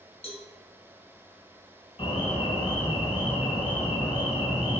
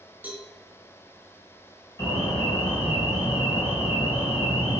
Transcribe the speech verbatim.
(no speech)